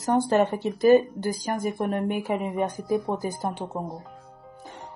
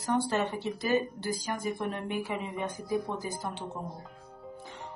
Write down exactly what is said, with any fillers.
de la faculté de sciences économiques à l'université protestante au Congo.